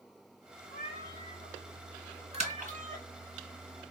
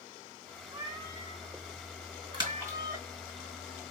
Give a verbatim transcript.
(no speech)